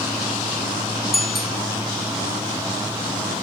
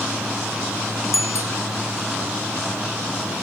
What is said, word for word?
(no speech)